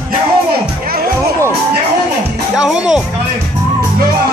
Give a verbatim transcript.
Ya humo. Ya humo. Ya humo. Ya humo.